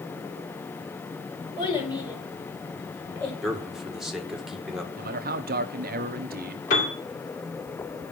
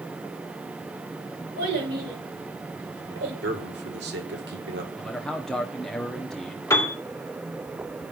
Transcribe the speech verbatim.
Endure for the sake of keeping up. No matter how dark an error indeed.